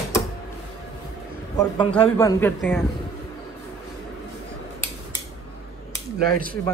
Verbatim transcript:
और पंखा भी बंद करते हैं, लाइट्स भी बंद